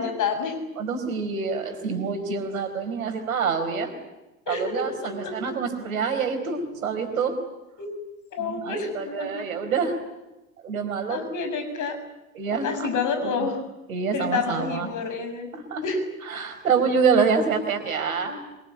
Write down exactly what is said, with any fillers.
lanjutan. Untung si si bocil satu ini ngasih tahu ya. Kalau enggak sampai sekarang aku masih percaya itu soal itu. Astaga, ya udah, udah malam. Oke deh Kak. Iya. Makasih banget loh. Iya sama-sama. Kamu juga loh yang sehat-sehat ya.